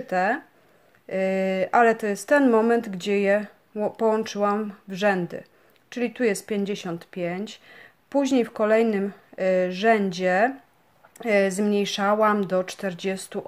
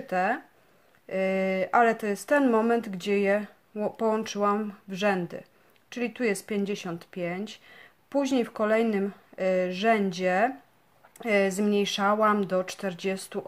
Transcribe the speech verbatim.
te, ale to jest ten moment, gdzie je połączyłam w rzędy. Czyli tu jest pięćdziesiąt pięć. Później w kolejnym rzędzie zmniejszałam do czterdziestu